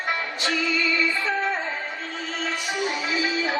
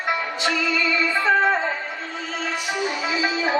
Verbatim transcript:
(no speech)